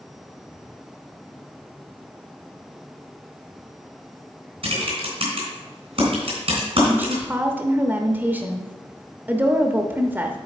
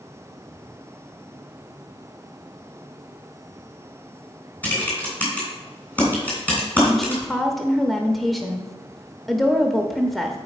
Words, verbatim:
She paused in her lamentations. "Adorable princess!"